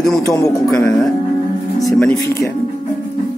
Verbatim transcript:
De moutons beaucoup quand même, hein. C'est magnifique, hein.